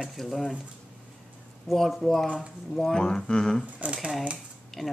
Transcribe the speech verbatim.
Had to learn World War One. One. Mm-hmm. Okay.